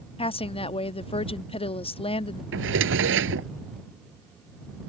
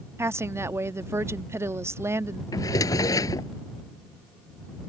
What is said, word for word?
Passing that way, the virgin pitiless landed.